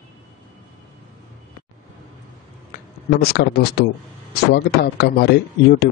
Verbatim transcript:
नमस्कार दोस्तों, स्वागत है आपका हमारे यूट्यूब